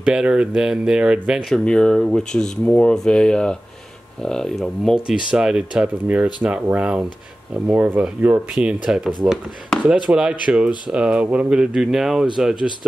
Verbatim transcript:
better than their Adventure mirror, which is more of a uh, uh, you know, multi-sided type of mirror. It's not round, uh, more of a European type of look. So that's what I chose. Uh, what I'm going to do now is uh, just